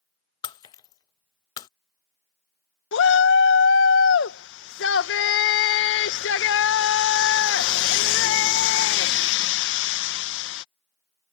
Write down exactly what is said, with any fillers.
Woo! Selfie sugar!